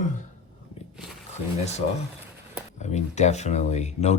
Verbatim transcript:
Clean this off. I mean, definitely no